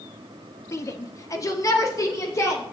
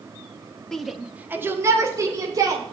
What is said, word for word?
leaving, and you'll never see me again.